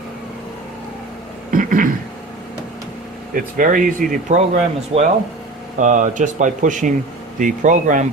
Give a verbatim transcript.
It's very easy to program as well, uh, just by pushing the program